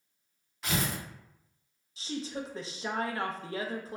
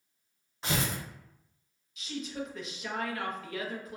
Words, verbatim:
She took the shine off the other